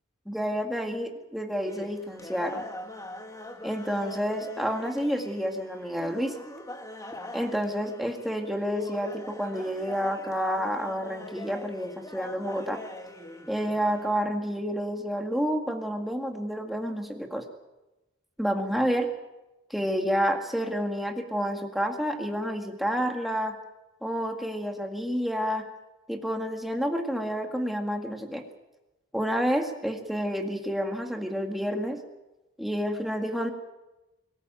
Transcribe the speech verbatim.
Ya ella de ahí, desde ahí se distanciaron. Entonces, aún así yo seguía siendo amiga de Luis. Entonces, este, yo le decía, tipo, cuando ella llegaba acá a Barranquilla, porque ella está estudiando en Bogotá, ella llegaba acá a Barranquilla, yo le decía, Lu, cuando nos vemos, ¿dónde nos vemos? No sé qué cosa. Vamos a ver que ella se reunía, tipo, en su casa, iban a visitarla, o que ella salía, tipo, nos decían, no, porque me voy a ver con mi mamá, que no sé qué. Una vez, este, dije que íbamos a salir el viernes, y ella al final dijo,